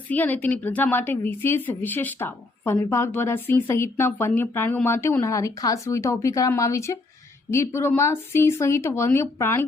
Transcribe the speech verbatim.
સિંહ અને તેની પ્રજા માટે વિશેષ વિશેષતાઓ. વન વિભાગ દ્વારા સિંહ સહિતના વન્ય પ્રાણીઓ માટે ઉનાળાની ખાસ સુવિધા ઊભી કરવામાં આવી છે. ગીર પૂર્વમાં સિંહ સહિત વન્ય પ્રાણીઓ